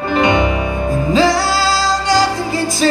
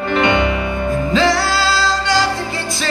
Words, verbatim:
Now